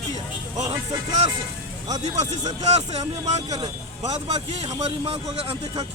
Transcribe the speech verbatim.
और हम सरकार से, आदिवासी सरकार से हम ये मांग कर रहे हैं, बाद बाकी हमारी मांग को अगर अनदेखा